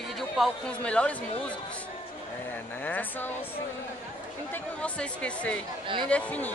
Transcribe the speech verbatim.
Dividir o palco com os melhores músicos. É, né? Essa são, assim, não tem como você esquecer, nem definir.